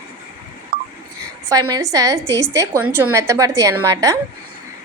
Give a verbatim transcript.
Five minutes తీస్తే కొంచెం మెత్తబడతాయి అన్నమాట.